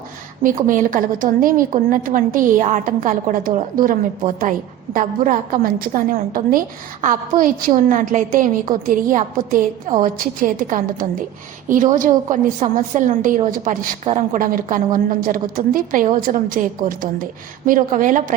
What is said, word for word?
మీకు మేలు కలుగుతుంది. మీకున్నటువంటి ఆటంకాలు కూడా దూ దూరం అయిపోతాయి. డబ్బు రాక మంచిగానే ఉంటుంది. అప్పు ఇచ్చి ఉన్నట్లయితే మీకు తిరిగి అప్పు తే వచ్చి చేతికి అందుతుంది. ఈరోజు కొన్ని సమస్యల నుండి ఈరోజు పరిష్కారం కూడా మీరు కనుగొనడం జరుగుతుంది. ప్రయోజనం చేకూరుతుంది. మీరు ఒకవేళ